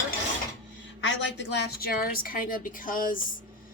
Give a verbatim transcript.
I like the glass jars kind of because